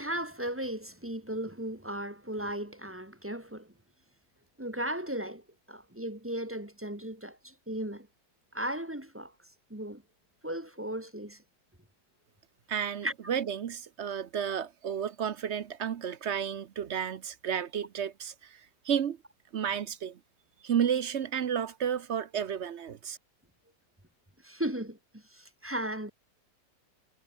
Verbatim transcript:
Have favorites people who are polite and careful. Gravity line, uh, you get a gentle touch. Human. Iron fox, boom. Full force listen. And weddings, uh, the overconfident uncle trying to dance gravity trips, him, mind spin, humiliation and laughter for everyone else. And